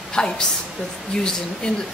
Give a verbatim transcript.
pipes that's used in, in